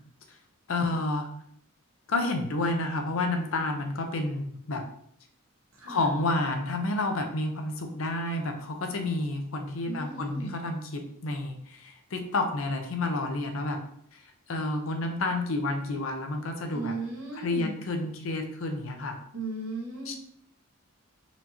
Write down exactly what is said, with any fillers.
เออก็เห็นด้วยนะคะเพราะว่าน้ำตาลมันก็เป็นแบบขค่ะองหวานทำให้เราแบบมีความสุขได้แบบเขาก็จะมีคนที่อืแบบคนที่เขามทำคลิปใน ติ๊กต็อก เนี่ยแหละที่มาล้อเลียนว่าแบบเอ่องดน้ำตาลกี่วันๆแล้วมันก็จะดูอืแบบเครียดมขึ้นเครียดขึ้นอย่างเงี้ยค่ะอืม